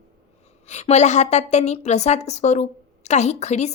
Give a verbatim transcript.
मला हातात त्यांनी प्रसाद स्वरूप काही खडी